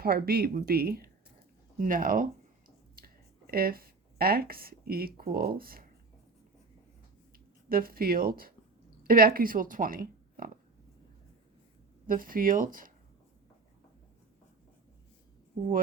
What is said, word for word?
part B would be, no, if X equals the field, if X equals twenty, the field would